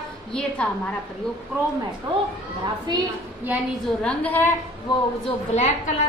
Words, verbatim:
ये था हमारा प्रयोग क्रोमेटोग्राफी, यानी जो रंग है वो जो ब्लैक कलर